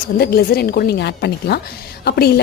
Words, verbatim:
வந்து கிளிசரின் கூட நீங்கள் ஆட் பண்ணிக்கலாம். அப்படி இல்லை